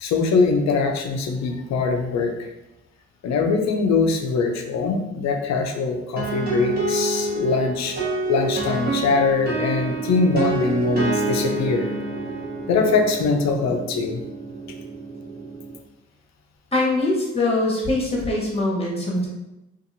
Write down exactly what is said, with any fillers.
Social interaction is a big part of work. When everything goes virtual, the casual coffee breaks, lunch, lunchtime chatter, and team bonding moments disappear. That affects mental health too. I miss those face to face moments sometimes.